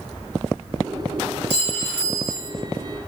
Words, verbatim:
(no speech)